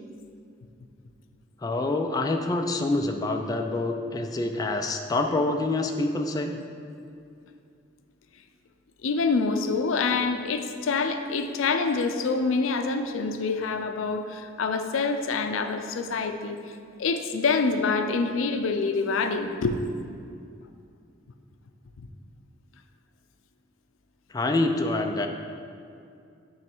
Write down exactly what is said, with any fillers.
Oh, I have heard so much about that book. Is it as thought provoking as people say? Even more so, and it's chal- it challenges so many assumptions we have about ourselves and our society. It's dense but incredibly rewarding. I need to add that.